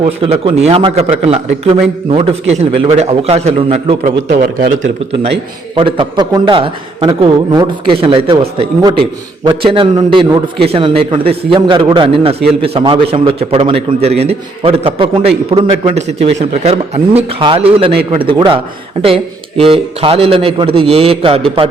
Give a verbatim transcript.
పోస్టులకు నియామక ప్రకటన రిక్రూట్మెంట్ నోటిఫికేషన్ వెలువడే అవకాశాలు ఉన్నట్లు ప్రభుత్వ వర్గాలు తెలుపుతున్నాయి. కాబట్టి తప్పకుండా మనకు నోటిఫికేషన్లు అయితే వస్తాయి. ఇంకోటి వచ్చే నెల నుండి నోటిఫికేషన్ అనేటువంటిది సీఎం గారు కూడా నిన్న సిఎల్పి సమావేశంలో చెప్పడం అనేటువంటి జరిగింది. కాబట్టి తప్పకుండా ఇప్పుడున్నటువంటి సిచ్యువేషన్ ప్రకారం అన్ని ఖాళీలు అనేటువంటిది కూడా అంటే ఏ ఖాళీలు అనేటువంటిది ఏ యొక్క డిపార్ట్మెంట్